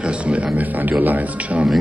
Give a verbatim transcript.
Personally, I may find your lines charming.